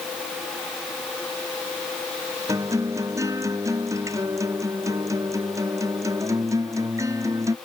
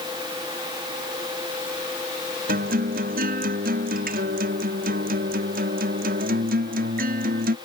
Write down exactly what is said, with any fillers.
(no speech)